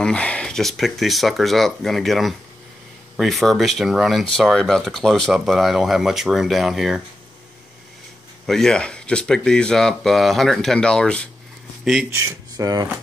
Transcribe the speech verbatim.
Um, just picked these suckers up. Gonna get them refurbished and running. Sorry about the close-up, but I don't have much room down here. But yeah, just picked these up. Uh, one hundred ten dollars each. So